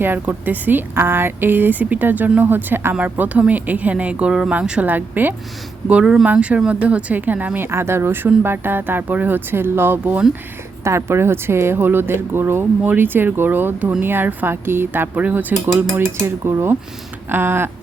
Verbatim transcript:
Share করতেছি। আর এই রেসিপিটার জন্য হচ্ছে আমার প্রথমে এখানে গরুর মাংস লাগবে। গরুর মাংসের মধ্যে হচ্ছে এখানে আমি আদা রসুন বাটা, তারপরে হচ্ছে লবণ, তারপরে হচ্ছে হলুদের গুঁড়ো, মরিচের গুঁড়ো, ধনিয়ার ফাঁকি, তারপরে হচ্ছে গোলমরিচের গুঁড়ো,